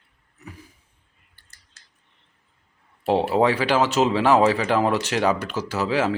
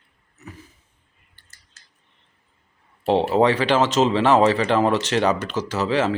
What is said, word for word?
ও ওয়াইফাইটা আমার চলবে না, ওয়াইফাইটা আমার হচ্ছে আপডেট করতে হবে। আমি